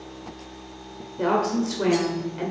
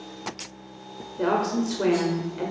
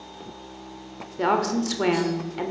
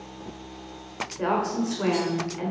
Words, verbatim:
The oxen swam, and